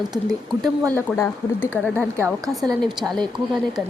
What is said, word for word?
అవుతుంది. కుటుంబం వల్ల కూడా వృద్ధి కలగడానికి అవకాశాలు అనేవి చాలా ఎక్కువగానే కనిపిస్తాయి.